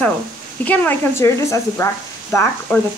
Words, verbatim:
So you can like consider this as the back or the